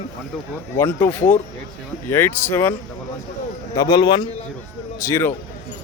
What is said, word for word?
one two four eight seven double one zero